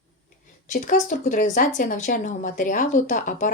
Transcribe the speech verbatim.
Чітка структуризація навчального матеріалу та апарату